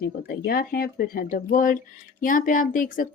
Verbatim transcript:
को तैयार हैं। फिर है द वर्ल्ड, यहाँ पे आप देख सकते